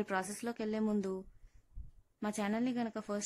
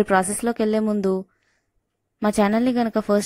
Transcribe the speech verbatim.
ప్రాసెస్లోకి వెళ్ళే ముందు మా ఛానల్ని కనుక ఫస్ట్